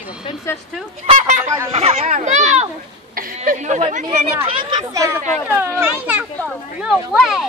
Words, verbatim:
Princess too? No! You know what we need a knife. No way!